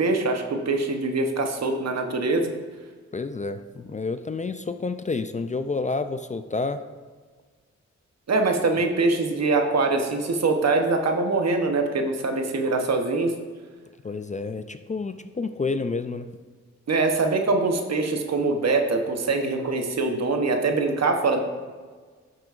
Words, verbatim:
Peixe, acho que o peixe devia ficar solto na natureza. Pois é, eu também sou contra isso. Um dia eu vou lá, vou soltar. É, mas também peixes de aquário assim, se soltar, eles acabam morrendo, né? Porque não sabem se virar sozinhos. Pois é, é tipo, tipo um coelho mesmo, né? É, saber que alguns peixes, como o beta, conseguem reconhecer o dono e até brincar fora